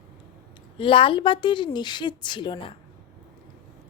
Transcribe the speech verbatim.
লাল বাতির নিষেধ ছিল না।